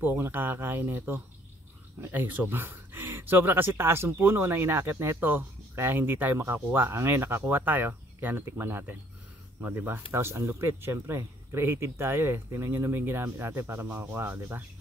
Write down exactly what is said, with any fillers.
po ako nakakain nito. Ay, sobra. Sobra kasi taas ng puno na inaakit nito, kaya hindi tayo makakuha. Ah, ngayon nakakuha tayo, kaya natikman natin. O, di ba? Tapos ang lupit, syempre. Creative tayo eh. Tingnan niyo naman yung ginamit natin para makakuha, di ba?